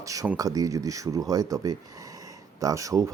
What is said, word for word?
সংখ্যা দিয়ে যদি শুরু হয় তবে তা সৌভাগ্য